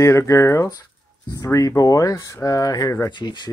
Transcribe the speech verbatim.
Little girls, three boys. Uh, here's our cheat sheet.